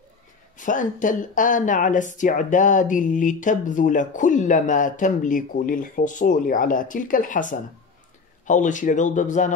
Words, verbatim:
فأنت الآن على استعداد لتبذل كل ما تملك للحصول على تلك الحسنة. هەوڵێکی لەگەڵ ببزانە